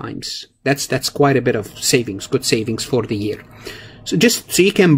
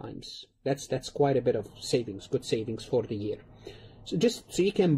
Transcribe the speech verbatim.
times. That's that's quite a bit of savings, good savings for the year. So just so you can